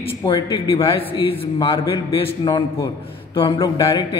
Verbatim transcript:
poetic device is marble best non four, तो हम लोग डायरेक्ट